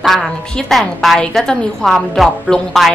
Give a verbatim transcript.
ต่างๆที่แต่งไปก็จะมีความดรอปลงไป